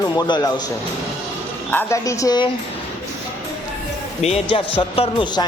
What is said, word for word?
Model આવશે. આ ગાડી છે બે હજાર સત્તરનું